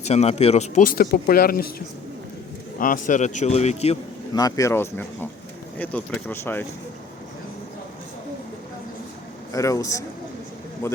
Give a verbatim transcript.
Це напій розпусти популярністю, а серед чоловіків напій розмір. О. І тут прикрашають Роуз.